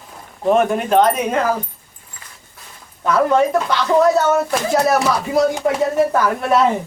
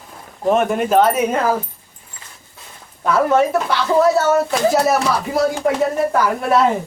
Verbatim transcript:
ઓ ધની દવા દે ને હાલ હાલ વળી તો પાછો હોય જવાનો પૈસા લે માફી માંગી પૈસા લે તાર પેલા હે